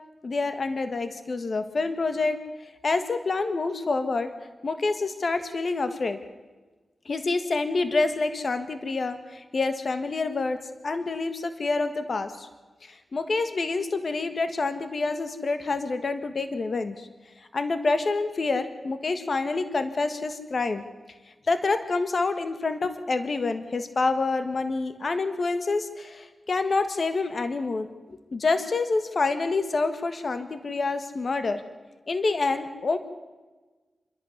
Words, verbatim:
They are under the excuses of film project. As the plan moves forward, Mukesh starts feeling afraid. He sees Sandy dressed like Shanti Priya, hears familiar words, and relieves the fear of the past. Mukesh begins to believe that Shanti Priya's spirit has returned to take revenge. Under pressure and fear, Mukesh finally confessed his crime. The truth comes out in front of everyone. His power, money, and influences cannot save him anymore. Justice is finally served for Shanti Priya's murder. In the end, Om